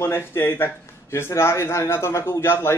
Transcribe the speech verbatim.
nechtějí, tak že se dá i tady na tom jako udělat live.